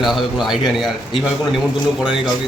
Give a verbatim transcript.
না হবে কোনো আইডিয়া নেই, আর এইভাবে কোনো নিমন্ত্রণ করা নেই কাউকে,